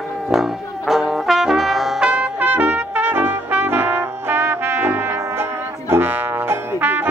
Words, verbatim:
(no speech)